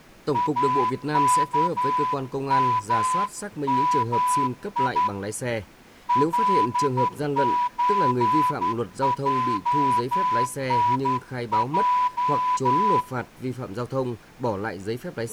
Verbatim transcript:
Tổng cục Đường bộ Việt Nam sẽ phối hợp với cơ quan công an rà soát xác minh những trường hợp xin cấp lại bằng lái xe. Nếu phát hiện trường hợp gian lận, tức là người vi phạm luật giao thông bị thu giấy phép lái xe nhưng khai báo mất hoặc trốn nộp phạt vi phạm giao thông, bỏ lại giấy phép lái xe